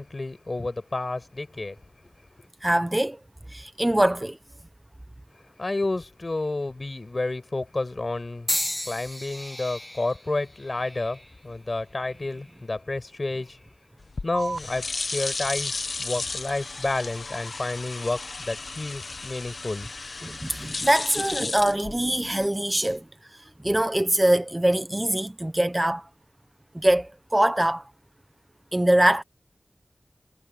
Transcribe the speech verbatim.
over the past decade. Have they? In what way? I used to be very focused on climbing the corporate ladder, uh, the title, the prestige. Now I prioritize work life balance and finding work that feels meaningful. That's a, a really healthy shift. You know, it's uh, very easy to get up, get caught up in the rat.